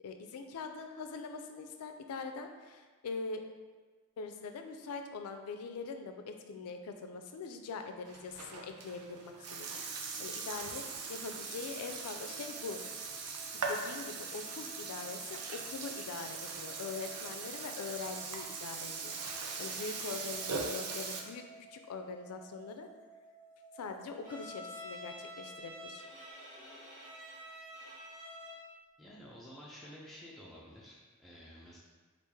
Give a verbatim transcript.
Eee, izin kağıdının hazırlamasını ister idareden. Eee, içerisine de müsait olan velilerin de bu etkinliğe katılmasını rica ederiz yazısını ekleyebilir maksimum. Hani idarenin yapabileceği en fazla şey bu. Dediğim gibi okul idaresi okulu idare ediyor. Öğretmenleri ve öğrenciyi idare ediyor. Yani büyük organizasyonları, büyük küçük organizasyonları sadece okul içerisinde gerçekleştirebilir. Yani o zaman şöyle bir şey de olabilir. Eee, mes